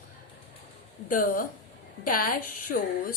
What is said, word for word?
The dash shows